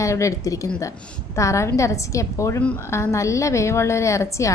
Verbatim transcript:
ഞാനിവിടെ എടുത്തിരിക്കുന്നത്. താറാവിൻ്റെ ഇറച്ചിക്ക് എപ്പോഴും നല്ല വേവുള്ള ഒരു ഇറച്ചിയാണ്